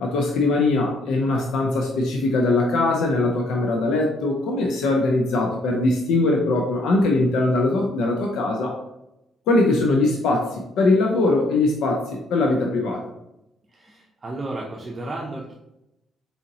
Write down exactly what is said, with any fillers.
La tua scrivania è in una stanza specifica della casa, nella tua camera da letto? Come sei organizzato per distinguere proprio anche all'interno della tua, della tua casa quelli che sono gli spazi per il lavoro e gli spazi per la vita privata? Allora, considerando